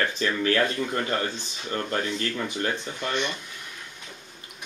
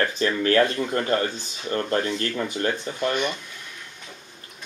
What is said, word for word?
F C M mehr liegen könnte, als es äh, bei den Gegnern zuletzt der Fall war?